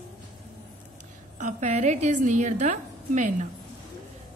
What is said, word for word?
A parrot is near the manna.